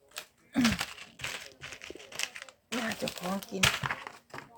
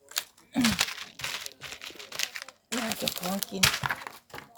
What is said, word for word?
น่าจะของกิน